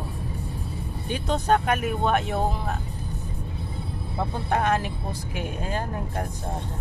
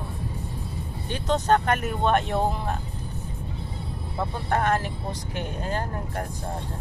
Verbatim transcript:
Dito sa kaliwa yung papuntang Anik Bosque. Ayan ang kalsada.